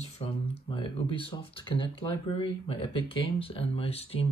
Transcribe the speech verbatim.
from my Ubisoft Connect library, my Epic Games, and my Steam